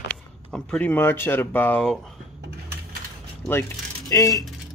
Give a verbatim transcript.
I'm pretty much at about like eight